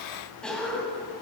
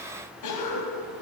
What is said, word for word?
(no speech)